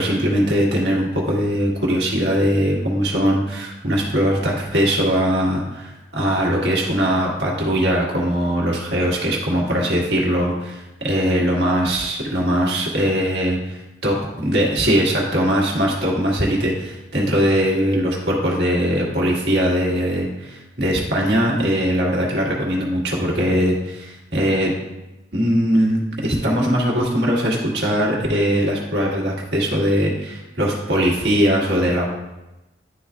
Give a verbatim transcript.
simplemente de tener un poco de curiosidad de cómo son unas pruebas de acceso a, a lo que es una patrulla como los GEOS, que es como por así decirlo, eh, lo más, lo más eh, top, de, sí, exacto, más, más top, más élite dentro de los cuerpos de policía de, de España. Eh, la verdad que la recomiendo mucho porque eh, estamos más acostumbrados a escuchar eh, las pruebas de acceso de los policías o de la